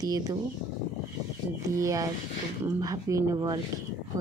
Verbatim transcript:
দিয়ে দেবো, দিয়ে আর একটু ভাপিয়ে নেবো আর কি।